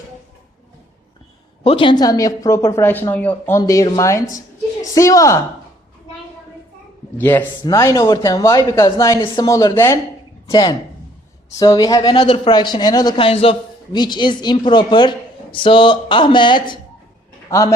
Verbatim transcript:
Who can tell me a proper fraction on your on their minds? Siva. nine over ten. Yes, nine over ten. Why? Because nine is smaller than ten. So we have another fraction, another kinds of which is improper. So Ahmed, Ahmed.